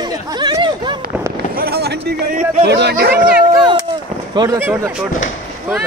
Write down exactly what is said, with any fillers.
छोड़ दो आंटी, छोड़ दो छोड़ दो छोड़ दो छोड़ दो।